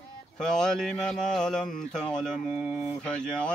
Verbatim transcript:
فعلم ما لم تعلموا فجعل